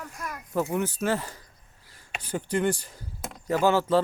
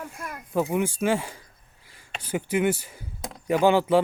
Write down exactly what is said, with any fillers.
Bak bunun üstüne söktüğümüz yaban otları